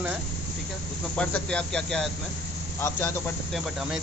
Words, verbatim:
ठीक है, उसमें पढ़ सकते हैं आप क्या क्या है इसमें, आप चाहें तो पढ़ सकते हैं, बट हमें